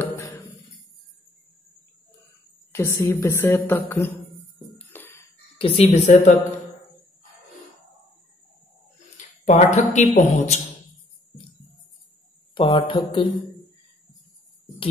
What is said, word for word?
किसी विषय तक किसी विषय तक पाठक की पहुंच पाठक